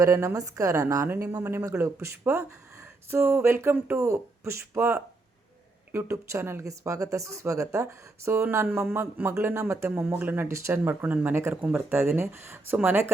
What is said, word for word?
ಅವರ ನಮಸ್ಕಾರ. ನಾನು ನಿಮ್ಮ ಮನೆ ಮಗಳು ಪುಷ್ಪ. So welcome to Pushpa YouTube ಚಾನಲ್ಗೆ ಸ್ವಾಗತ ಸುಸ್ವಾಗತ. ಸೊ ನಾನು ಮೊಮ್ಮ ಮಗಳನ್ನ ಮತ್ತು ಮೊಮ್ಮಗಳನ್ನ ಡಿಸ್ಚಾರ್ಜ್ ಮಾಡ್ಕೊಂಡು ನಾನು ಮನೆ ಕರ್ಕೊಂಬರ್ತಾಯಿದ್ದೀನಿ. ಸೊ ಮನೆ